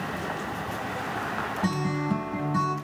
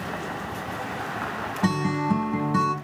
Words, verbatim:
(no speech)